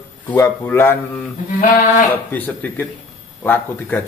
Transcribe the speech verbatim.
dua bulan lebih sedikit laku tiga juta.